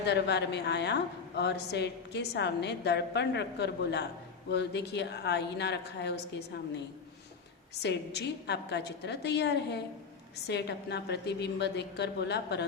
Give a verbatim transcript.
दरबार में आया और सेठ के सामने दर्पण रखकर बोला, वो देखिए आईना रखा है उसके सामने, सेठ जी आपका चित्र तैयार है। सेठ अपना प्रतिबिंब देखकर बोला, परंतु